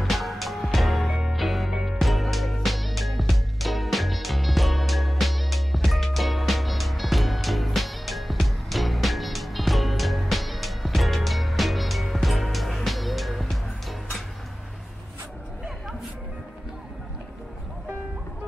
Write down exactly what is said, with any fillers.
(no speech)